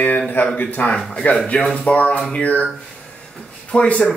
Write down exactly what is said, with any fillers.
and have a good time. I got a Jones bar on here, twenty-seven